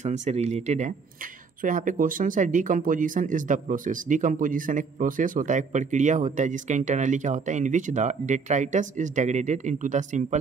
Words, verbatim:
से रिलेटेड है। सो so, यहाँ पे क्वेश्चन है decomposition is the process. Decomposition एक प्रोसेस होता है, एक प्रक्रिया होता है जिसका इंटरनली क्या होता है, इन which the detritus is degraded into the simple